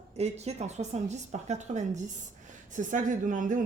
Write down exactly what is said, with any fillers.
et qui est en soixante-dix par quatre-vingt-dix. C'est ça que j'ai demandé au